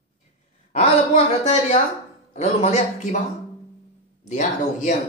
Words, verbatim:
ala buah rata dia lalu melihat kibah dia dong yang